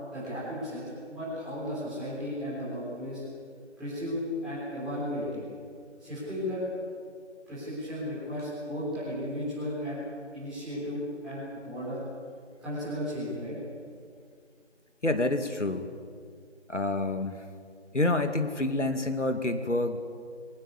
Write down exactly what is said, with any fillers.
The gap exists, but how the society and the workplace perceive and evaluate it. Shifting that perception requires both the individual and initiative and broader cultural change, right? Yeah, that is true. Um, you know, I think freelancing or gig work